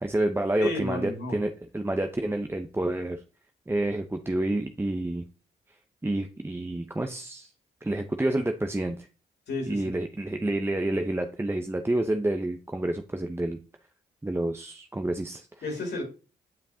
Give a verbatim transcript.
Ahí se les va la vida porque Sí, el no, man ya no. tiene, el man ya tiene el, el poder eh, ejecutivo y, y, y, y- ¿cómo es? El ejecutivo es el del presidente Sí, sí, y, sí. le- le- le- le- el, legisla- el legislativo es el del Congreso, pues el del, de los congresistas. Ese es el,